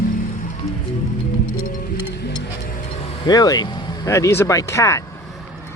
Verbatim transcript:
Really? Yeah, these are by Cat.